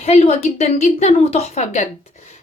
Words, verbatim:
حلوة جدا جدا وتحفة بجد.